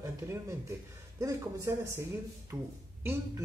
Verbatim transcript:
anteriormente. Debes comenzar a seguir tu intuición.